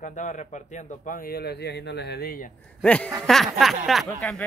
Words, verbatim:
Andaba repartiendo pan y yo le decía y no le cedía.